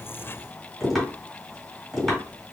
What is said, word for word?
(no speech)